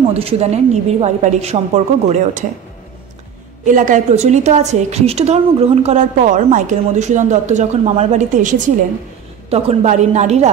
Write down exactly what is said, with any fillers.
মধুসূদনের নিবিড় পারিবারিক সম্পর্ক গড়ে ওঠে। এলাকায় প্রচলিত আছে খ্রিস্ট ধর্ম গ্রহণ করার পর মাইকেল মধুসূদন দত্ত যখন মামার বাড়িতে এসেছিলেন তখন বাড়ির নারীরা